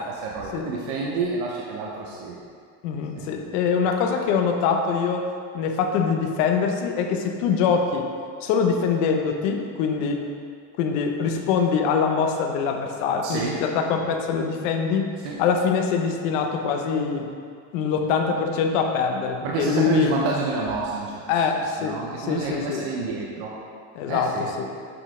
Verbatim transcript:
Se ti difendi e lasci che l'altro segua. Mm-hmm, sì. E una cosa che ho notato io nel fatto di difendersi è che se tu giochi solo difendendoti, quindi, quindi rispondi alla mossa dell'avversario, sì. quindi ti attacca un pezzo e lo difendi, sì. alla fine sei destinato quasi l'ottanta per cento a perdere. Perché sei sempre il vantaggio della mossa. Eh, sì, no? sì, sì, sì, sì. indietro. Esatto, eh, sì. sì.